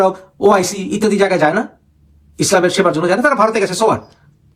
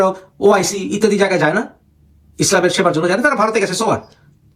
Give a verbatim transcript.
OIC ইত্যাদি জায়গায় যায় না, ইসলামের সেবার জন্য যায় না, তারা ভারতে গেছে, সোয়াট।